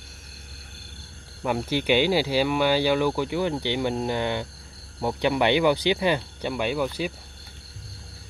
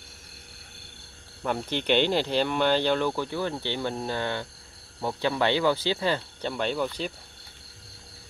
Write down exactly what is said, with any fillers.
Mầm chi kỷ này thì em giao lưu cô chú anh chị mình một trăm bảy mươi bao ship ha, một trăm bảy mươi bao ship.